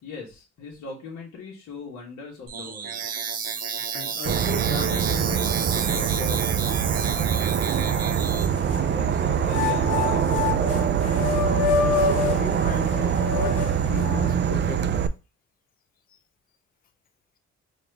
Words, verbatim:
Yes, his documentaries show wonders of the world. And early travel agents made the and so you had to watch the films together.